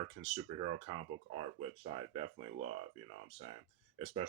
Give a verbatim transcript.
American superhero comic book art, which I definitely love, you know what I'm saying? Especially